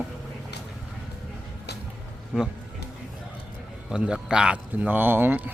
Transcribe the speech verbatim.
บรรยากาศพี่น้อง